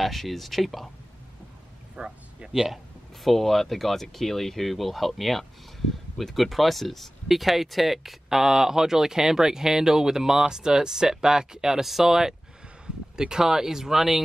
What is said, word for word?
Dash is cheaper. For us, yeah. Yeah, for the guys at Keeley who will help me out with good prices. E K Tech uh, hydraulic handbrake handle with a master setback out of sight. The car is running